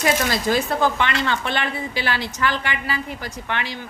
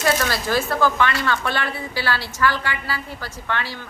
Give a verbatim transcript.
છે તમે જોઈ શકો પાણીમાં પલાળી દીધી, પહેલાં આની છાલ કાઢી નાખી, પછી પાણી